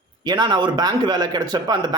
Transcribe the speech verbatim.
ஏன்னா நான் ஒரு பேங்க் வேலை கிடைச்சப்ப அந்த